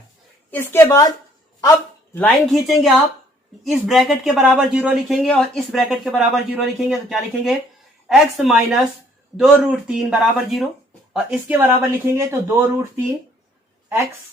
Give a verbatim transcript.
इसके बाद अब लाइन खींचेंगे आप, इस ब्रैकेट के बराबर जीरो लिखेंगे और इस ब्रैकेट के बराबर जीरो लिखेंगे, तो क्या लिखेंगे x माइनस दो रूट तीन बराबर जीरो, और इसके बराबर लिखेंगे तो दो रूट तीन एक्स